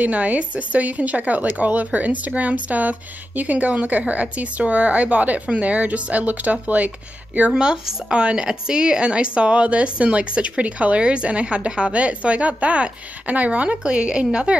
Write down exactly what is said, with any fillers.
nice. So you can check out like all of her Instagram stuff. You can go and look at her Etsy store. I bought it from there. Just I looked up like earmuffs on Etsy and I saw this in like such pretty colors and I had to have it. So I got that. And ironically, another